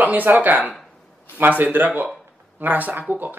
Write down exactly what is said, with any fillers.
Misalkan Mas Hendra kok ngerasa aku kok